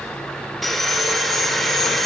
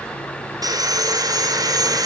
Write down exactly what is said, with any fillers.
(no speech)